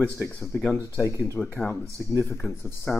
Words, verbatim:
Linguistics have begun to take into account the significance of sound